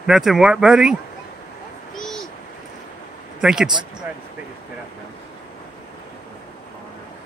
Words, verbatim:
Nothing what, buddy? Think it's...